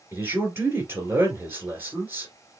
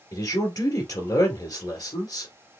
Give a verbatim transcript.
It is your duty to learn his lessons.